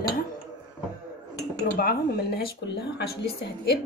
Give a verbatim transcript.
ربعها ما ملناهاش كلها عشان لسه هتقب.